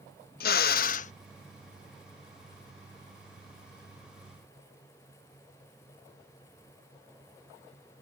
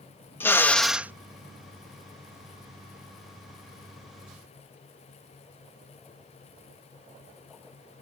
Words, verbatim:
(no speech)